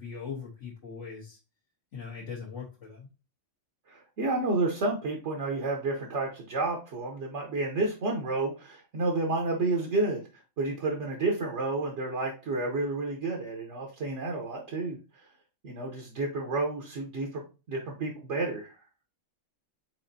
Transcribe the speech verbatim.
be over people is, you know, it doesn't work for them. Yeah, I know there's some people, you know, you have different types of job for them that might be in this one role, you know, they might not be as good, but you put them in a different role and they're like, they're really, really good at it. You know, I've seen that a lot too. You know, just different roles suit different different people better.